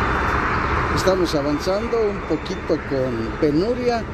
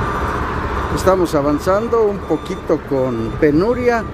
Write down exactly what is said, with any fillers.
Estamos avanzando un poquito con penuria,